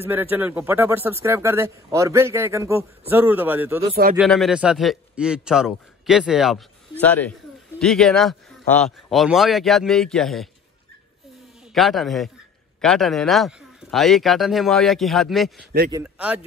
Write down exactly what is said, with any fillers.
मेरे चैनल को फटाफट सब्सक्राइब कर दे और बेल के आइकन को जरूर दबा दे। तो दोस्तों आज जो है ना मेरे साथ है ये चारों। कैसे है आप सारे? ठीक है ना? हाँ। और मुआविया के हाथ में ये क्या है? काटन है। काटन है ना? हाँ ये काटन है मुआविया के हाथ में। लेकिन आज